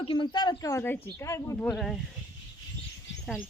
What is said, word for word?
की मग चालत केव्हा जायची काय बोल चालते.